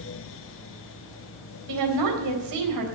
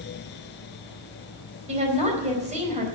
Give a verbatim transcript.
You have not yet seen her